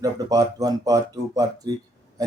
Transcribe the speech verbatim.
part one, part two, part three.